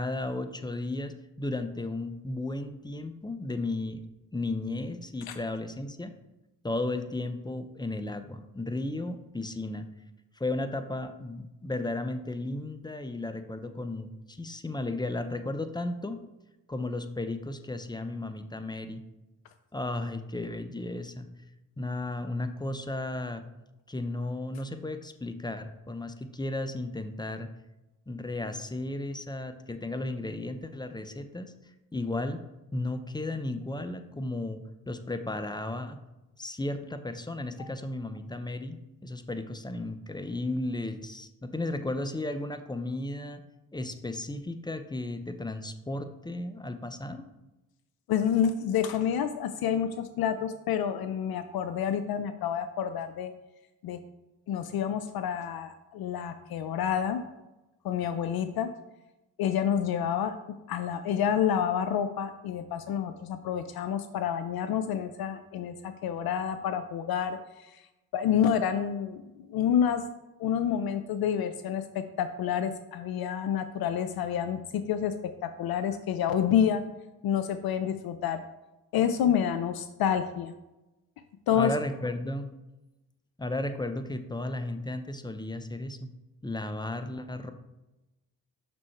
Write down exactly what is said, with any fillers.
cada ocho días durante un buen tiempo de mi niñez y preadolescencia, todo el tiempo en el agua, río, piscina. Fue una etapa verdaderamente linda y la recuerdo con muchísima alegría. La recuerdo tanto como los pericos que hacía mi mamita Mary. Ay, qué belleza. Una, una cosa que no, no se puede explicar, por más que quieras intentar rehacer esa, que tenga los ingredientes, las recetas, igual no quedan igual a como los preparaba cierta persona, en este caso mi mamita Mary, esos pericos tan increíbles. ¿No tienes recuerdo así de alguna comida específica que te transporte al pasado? Pues mm, de comidas así hay muchos platos, pero en- me acordé ahorita, me acabo de acordar de, de nos íbamos para la Quebrada con mi abuelita. Ella nos llevaba, a la, ella lavaba ropa y de paso nosotros aprovechábamos para bañarnos en esa, en esa quebrada, para jugar. No, eran unas, unos momentos de diversión espectaculares, había naturaleza, habían sitios espectaculares que ya hoy día no se pueden disfrutar. Eso me da nostalgia. Todo Ahora eso, recuerdo, ahora recuerdo que toda la gente antes solía hacer eso, lavar la ropa